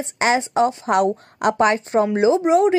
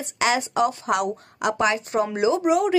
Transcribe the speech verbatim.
as of how, apart from low brow